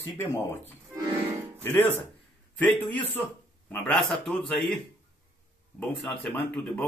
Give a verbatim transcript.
Si bemol aqui. Beleza? Feito isso, um abraço a todos aí. Bom final de semana, tudo de bom.